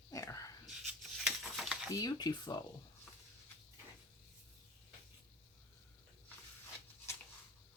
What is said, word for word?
There. Beautiful.